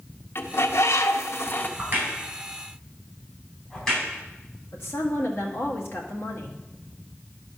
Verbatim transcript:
But some one of them always got the money.